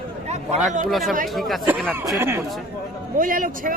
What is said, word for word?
বাটগুলো সব ঠিক আছে কিনা চেক করছে।